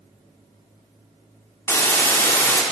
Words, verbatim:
(no speech)